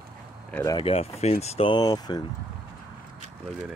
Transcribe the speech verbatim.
that I got fenced off, and look at it.